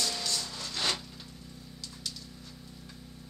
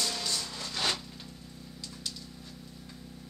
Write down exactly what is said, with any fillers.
(no speech)